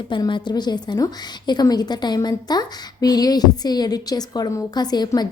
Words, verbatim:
పని మాత్రమే చేశాను. ఇక మిగతా టైం అంతా వీడియోస్ ఎడిట్ చేసుకోవడము, కాసేపు మధ్య